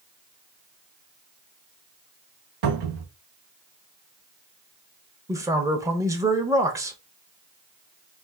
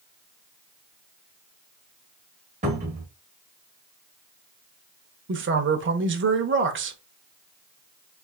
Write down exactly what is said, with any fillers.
We found her upon these very rocks.